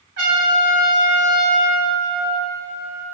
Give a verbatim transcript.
(no speech)